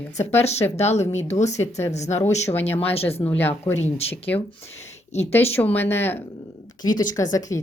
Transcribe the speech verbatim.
Це перший вдалий мій досвід з нарощування майже з нуля корінчиків. І те, що в мене квіточка за квіточкою.